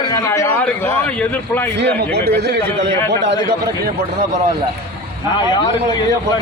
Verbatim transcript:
யாருக்கும் எதிர்ப்புலாம் போட்டு எதிர்கட்சி தலைவர் போட்டு அதுக்கப்புறம் கீழே போட்டுருந்தா பரவாயில்ல. நான் யாருக்கும்